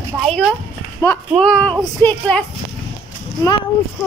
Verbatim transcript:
भाइयों म म उसके क्लास म उसको